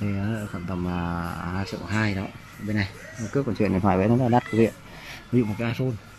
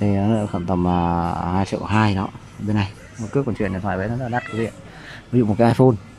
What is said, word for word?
Đây là khoảng tầm hai triệu hai đó. Bên này lúc trước còn chuyện điện thoại với nó là đắt quý vị. Ví dụ một cái iPhone